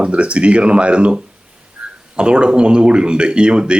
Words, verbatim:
സ്ഥിരീകരണമായിരുന്നു. അതോടൊപ്പം ഒന്നുകൂടിയുണ്ട്, ഈ